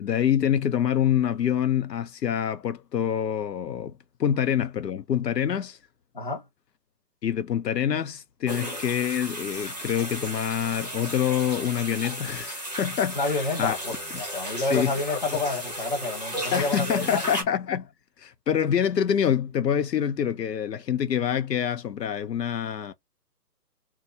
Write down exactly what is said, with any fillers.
De ahí tienes que tomar un avión hacia Puerto... Punta Arenas, perdón, Punta Arenas. Ajá. Y de Punta Arenas tienes que, eh, creo que tomar otro, una avioneta. ¿Una avioneta? Ah, pues, a mí lo de los sí. aviones tampoco me hace mucha gracia, ¿no? Pero es bien entretenido, te puedo decir el tiro, que la gente que va queda asombrada. Es una,